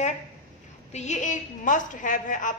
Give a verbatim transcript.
तो ये एक मस्ट हैव है, आप